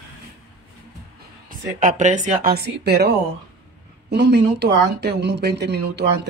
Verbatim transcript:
se aprecia así, pero unos minutos antes, unos veinte minutos antes